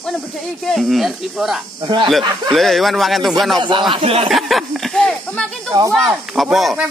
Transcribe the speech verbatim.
Mana bedek iki? R P ora. Lho, lho Iwan mangan tumbuhan apa? Eh, pemakin tumbuhan. Apa?